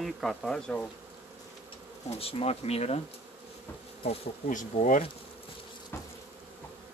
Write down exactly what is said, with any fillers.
Cá está já o, o smak mira, au făcut zbor.